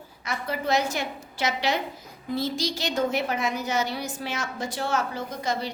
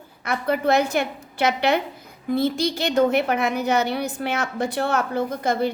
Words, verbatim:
आपका twelfth chapter नीति के दोहे पढ़ाने जा रही हूँ। इसमें आप बच्चों आप लोगों को कबीर